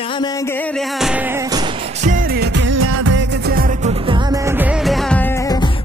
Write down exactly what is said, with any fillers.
शेर अकेला देख चार कुत्ता